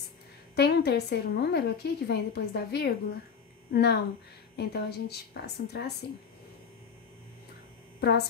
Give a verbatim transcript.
Tem um terceiro número aqui que vem depois da vírgula? Não. Então, a gente passa um tracinho. Próximo